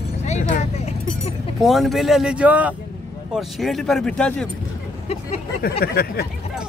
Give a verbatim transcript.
सही बात है। फोन भी ले लीजिए और सीट पर बिठा जी।